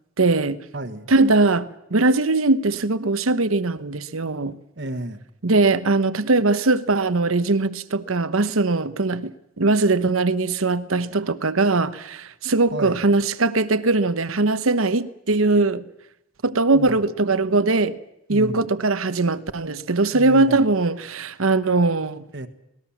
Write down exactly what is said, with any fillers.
て、はい。ただ、ブラジル人ってすごくおしゃべりなんですよ。ええ、で、あの、例えばスーパーのレジ待ちとか、バスの隣、バスで隣に座った人とかが、すごくはい。話しかけてくるので、話せないっていうことをポルうん。トガル語で言うこうん。とから始まったんですけど、それは多え分、あの、ええ、